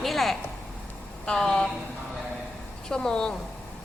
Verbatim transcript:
นี่แหละต่อชั่วโมง